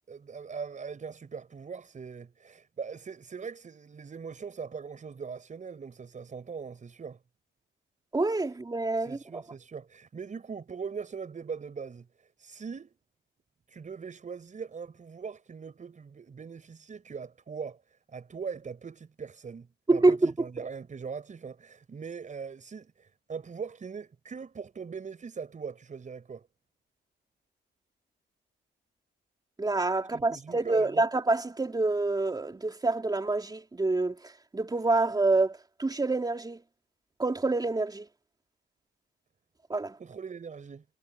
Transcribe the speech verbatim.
A- a- Avec un super pouvoir, c'est bah, c'est c'est vrai que c'est- les émotions, ça n'a pas grand-chose de rationnel, donc ça, ça s'entend, hein, c'est sûr. Oui, C'est mais sûr, c'est sûr. Mais du coup, pour revenir sur notre débat de base, si tu devais choisir un pouvoir qui ne peut te bé- bénéficier que à toi, à toi et ta petite personne. Enfin, petite, il n'y a rien de péjoratif, hein. Mais euh, si un pouvoir qui n'est que pour ton bénéfice à toi, tu choisirais quoi? la Tu me poses une capacité colle, de, hein. la capacité de, de faire de la magie, de, de pouvoir euh, toucher l'énergie, contrôler l'énergie. Voilà. Contrôler l'énergie.